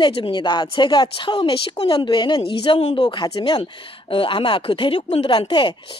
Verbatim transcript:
해줍니다. 제가 처음에 십구 년도에는 이 정도 가지면 어, 아마 그 대륙분들한테